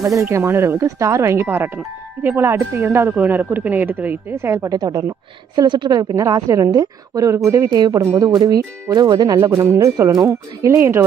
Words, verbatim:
பதிலளிக்கிற மாணவர்களுக்கு ஸ்டார் வழங்கி பாராட்டணும். இதே போல் அடுத்து இரண்டாவது குழுவினர் குறிப்பினை எடுத்து வைத்து செயல்பாட்டை தொடரணும். சில சுற்றுகளுக்கு பின்னர் ஆசிரியர் வந்து ஒருவருக்கு உதவி தேவைப்படும் போது உதவி உதவுவது நல்ல குணம்னு சொல்லணும். இல்லை என்ற